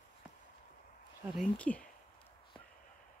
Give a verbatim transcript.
Шаренькі.